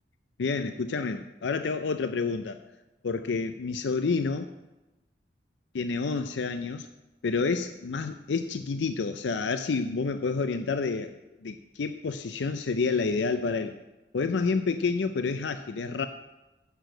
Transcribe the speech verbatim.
Bien, escúchame. Ahora tengo otra pregunta, porque mi sobrino tiene once años, pero es más, es chiquitito. O sea, a ver si vos me podés orientar de, de qué posición sería la ideal para él. Pues es más bien pequeño, pero es ágil, es rápido.